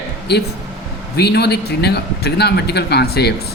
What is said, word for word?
if we know the trigonometrical concepts,